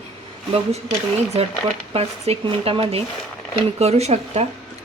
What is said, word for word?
बघू शकता तुम्ही, झटपट पाच एक मिनटामध्ये तुम्ही करू शकता.